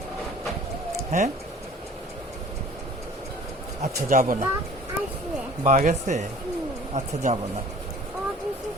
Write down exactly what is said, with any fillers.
হ্যাঁ আচ্ছা যাব না বাঘ আছে আচ্ছা যাব না